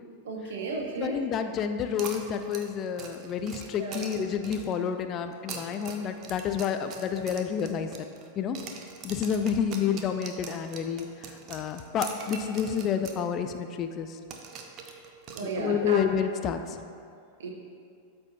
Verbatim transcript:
Okay, So I think okay. that gender roles that was uh, very strictly, rigidly followed in our in my home. That that is why that is where I realized that you know this is a very male dominated and very uh, pro- this this is where the power asymmetry exists. Oh Over yeah, there where it starts. and